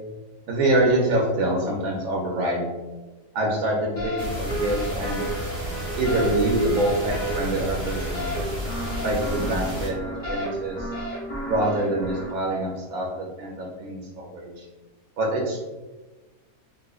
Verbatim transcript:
The urgency of tales sometimes override. I've started looking for gifts and either reusable, eco-friendly or personal, like food basket experiences, rather than just piling up stuff that end up in storage. But it's